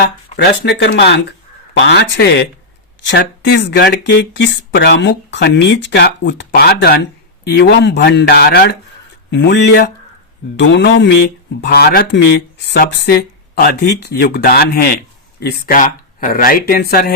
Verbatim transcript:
प्रश्न क्रमांक पांच है, छत्तीसगढ़ के किस प्रमुख खनिज का उत्पादन एवं भंडारण मूल्य दोनों में भारत में सबसे अधिक योगदान है? इसका राइट आंसर है